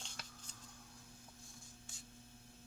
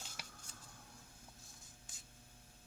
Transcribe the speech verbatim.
(no speech)